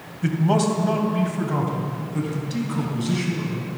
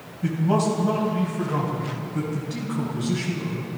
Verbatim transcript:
It must not be forgotten that the decomposition of